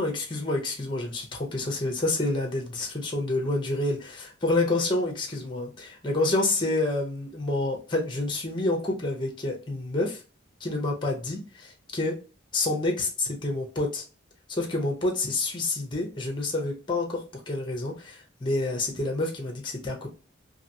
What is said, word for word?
Excuse-moi, excuse-moi, je me suis trompé. Ça, c'est ça, c'est la dé- description de Loin du réel. Pour l'inconscient, excuse-moi. L'inconscient, c'est euh, mon. En fait, je me suis mis en couple avec euh, une meuf qui ne m'a pas dit que son ex, c'était mon pote. Sauf que mon pote s'est suicidé. Je ne savais pas encore pour quelle raison, mais euh, c'était la meuf qui m'a dit que c'était à cause.